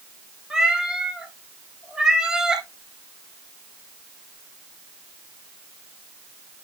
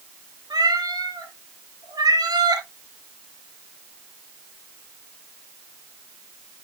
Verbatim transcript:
(no speech)